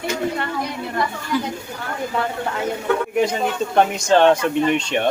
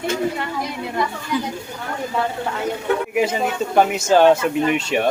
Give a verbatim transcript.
Guys, nandito kami sa souvenir shop.